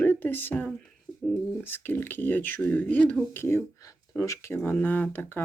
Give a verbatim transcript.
скільки я чую відгуків, трошки вона така